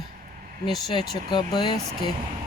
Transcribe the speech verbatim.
мішечок АБС-ки